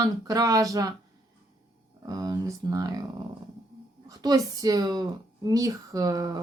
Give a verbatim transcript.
кража, не знаю, хтось міг